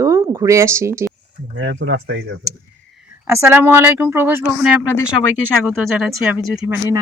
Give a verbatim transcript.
তো ঘুরে আসি। আসসালামু আলাইকুম, প্রবাস ভবনে আপনাদের সবাইকে স্বাগত জানাচ্ছি। আমি জ্যোতিমালী।